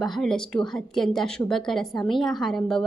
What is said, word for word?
ಬಹಳಷ್ಟು ಅತ್ಯಂತ ಶುಭಕರ ಸಮಯ ಆರಂಭವಾಗಿದೆ.